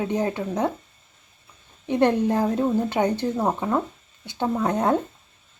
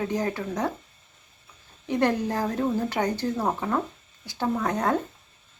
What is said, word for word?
Ready ആയിട്ടുണ്ട്. ഇതെല്ലാവരും ഒന്ന് ട്രൈ ചെയ്ത് നോക്കണം. ഇഷ്ടമായാൽ